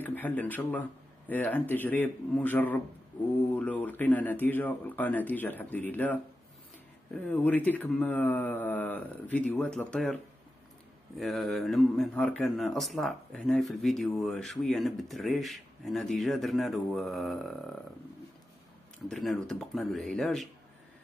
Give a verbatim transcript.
محل ان شاء الله عن تجريب مجرب، ولو لقينا نتيجة لقى نتيجة الحمد لله. وريت لكم فيديوهات للطير من نهار كان اصلع. هنا في الفيديو شويه نبت الريش، هنا ديجا درنا له درنا له طبقنا له العلاج.